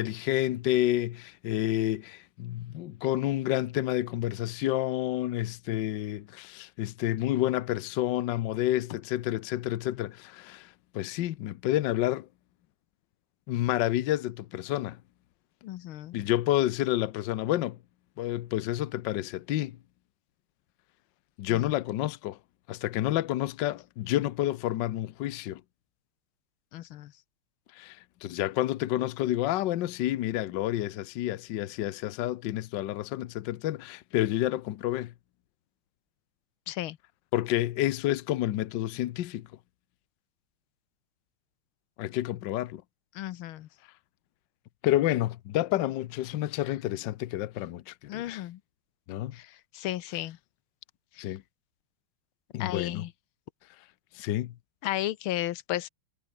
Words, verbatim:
inteligente, eh, con un gran tema de conversación, este, este, muy buena persona, modesta, etcétera, etcétera, etcétera. Pues sí, me pueden hablar maravillas de tu persona. Ujú. Y yo puedo decirle a la persona, bueno, pues, pues eso te parece a ti. Yo no la conozco. Hasta que no la conozca, yo no puedo formarme un juicio. Ujú. Entonces ya cuando te conozco digo, ah, bueno, sí, mira, Gloria es así, así, así, así, asado, tienes toda la razón, etcétera, etcétera. Pero yo ya lo comprobé, Sí, porque eso es como el método científico, hay que comprobarlo. ujú, Pero bueno, da para mucho, es una charla interesante que da para mucho, querida, ujú. ¿no? Sí, sí. Sí, bueno, Ahí, sí, ahí que después